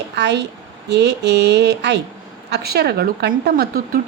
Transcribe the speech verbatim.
I A A I. ಅಕ್ಷರಗಳು ಕಂಠ ಮತ್ತು ತುಟಿ